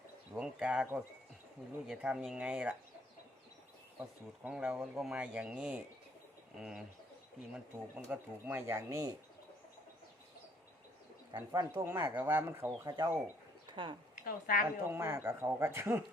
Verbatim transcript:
หลวงตาก็ไม่รู้จะทำยังไงล่ะเพราะสูตรของเรามันก็มาอย่างนี้อืมที่มันถูกมันก็ถูกมาอย่างนี้การฟันทุ่งมากกับว่ามันเขาข้าเจ้าค่ะฟันทุ่งมากกับเขาข้าเจ้า